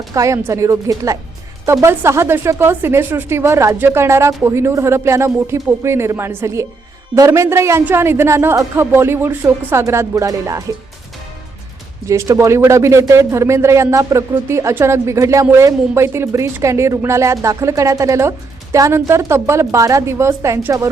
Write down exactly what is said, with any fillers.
कायमचा निरोप घेतलाय। तब्बल सहा दशकं सिनेसृष्टीवर राज्य करणारा कोहिनूर हरपल्यानं मोठी पोकळी निर्माण झाली आहे। धर्मेंद्र यांच्या निधनानं अख्खं बॉलिवूड शोकसागरात बुडालेलं आहे। ज्येष्ठ बॉलिवूड अभिनेते धर्मेंद्र यांना प्रकृती अचानक बिघडल्यामुळे मुंबईतील ब्रीच कँडी रुग्णालयात दाखल करण्यात आलेलं, त्यानंतर तब्बल बारा दिवस त्यांच्यावर